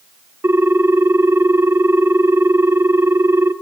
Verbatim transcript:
(no speech)